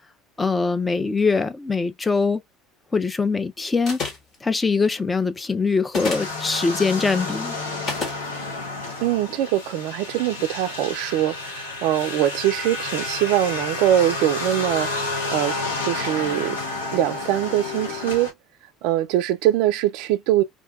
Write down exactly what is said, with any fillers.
呃，每月、每周或者说每天，它是一个什么样的频率和时间占比呢？嗯，这个可能还真的不太好说。呃，我其实挺希望能够有那么，呃，就是两三个星期，呃，就是真的是去度